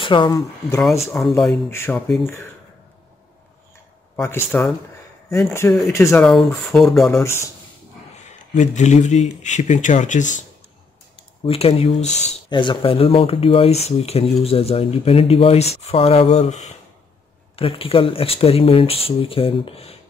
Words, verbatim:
From Draz Online Shopping, Pakistan, and uh, it is around four dollars with delivery shipping charges. We can use as a panel mounted device, we can use as an independent device. For our practical experiments, we can